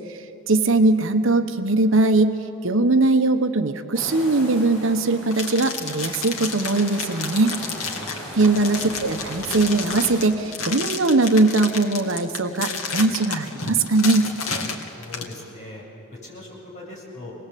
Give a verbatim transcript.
実際に担当を決める場合、業務内容ごとに複数人で分担する形がやりやすいことも多いんですよね。現場の規模や体制に合わせてどのような分担方法が合いそうかイメージはありますかね。そうですね。うちの職場ですと、